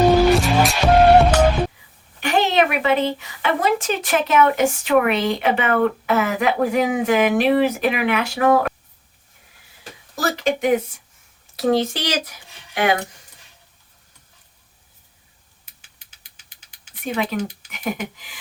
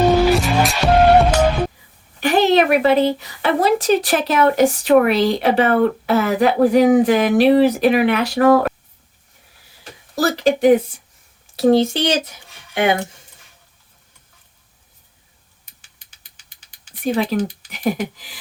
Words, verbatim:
Hey everybody, I want to check out a story about uh, that was in the News International. Look at this. Can you see it? Um, see if I can